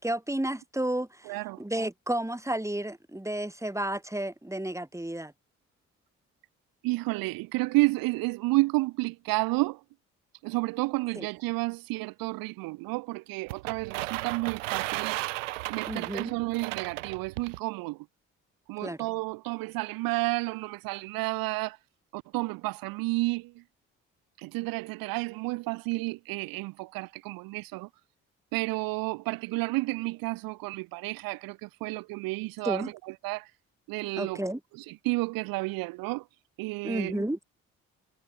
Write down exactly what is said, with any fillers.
¿Qué opinas tú Claro. de cómo salir de ese bache de negatividad? Híjole, creo que es es es muy complicado, sobre todo cuando Sí. ya llevas cierto ritmo, ¿no? Porque otra vez resulta muy fácil meterte Ujú, solo en lo negativo, es muy cómodo, como claro. todo todo me sale mal, o no me sale nada, o todo me pasa a mí, etcétera, etcétera. Es muy fácil, eh, enfocarte como en eso, pero particularmente en mi caso con mi pareja, creo que fue lo que me hizo Sí, darme cuenta de lo okey. positivo que es la vida, ¿no? Eh, Ujú,